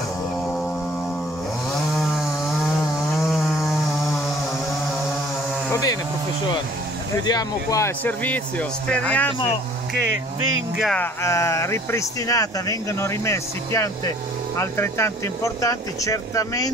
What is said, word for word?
Va bene professore, chiudiamo qua il servizio. Speriamo se... che venga uh, ripristinata, vengano rimessi piante altrettanto importanti, certamente.